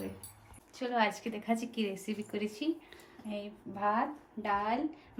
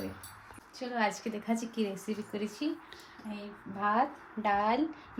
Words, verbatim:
চলো আজকে দেখাচ্ছি কি রেসিপি করেছি। এই ভাত, ডাল,